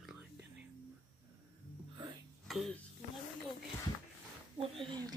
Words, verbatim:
like in here. Alright, cause let me go get one of these.